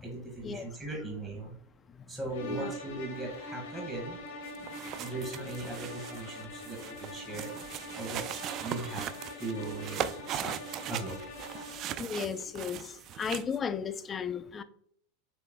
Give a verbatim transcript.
identification to Yes. your email. So once you get hacked again, there's no any other information that you can share or that you have to upload. Yes, yes. I do understand.